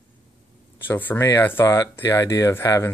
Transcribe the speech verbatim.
So for me, I thought the idea of having